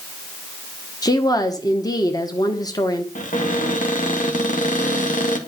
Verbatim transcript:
She was, indeed, as one historian